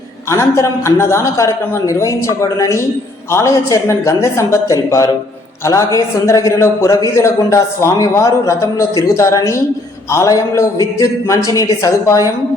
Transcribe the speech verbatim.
అనంతరం అన్నదాన కార్యక్రమం నిర్వహించబడునని ఆలయ చైర్మన్ గంధె సంపత్ తెలిపారు. అలాగే సుందరగిరిలో పురవీధుల గుండా స్వామివారు రథంలో తిరుగుతారని, ఆలయంలో విద్యుత్, మంచినీటి సదుపాయం,